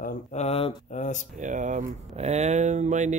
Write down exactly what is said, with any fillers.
Um, uh, uh, um, and my name